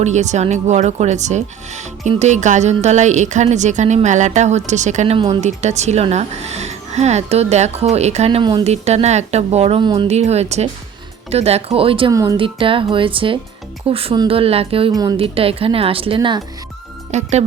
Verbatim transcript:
করিয়েছে, অনেক বড় করেছে। কিন্তু এই গাজনতলায় এখানে যেখানে মেলাটা হচ্ছে সেখানে মন্দিরটা ছিল না। হ্যাঁ, তো দেখো এখানে মন্দিরটা না একটা বড় মন্দির হয়েছে। তো দেখো ওই যে মন্দিরটা হয়েছে, খুব সুন্দর লাগে ওই মন্দিরটা। এখানে আসলে না একটা